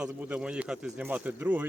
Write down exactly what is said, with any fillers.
Зараз будемо їхати знімати другий.